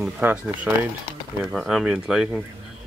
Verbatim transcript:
On the passenger side, we have our ambient lighting.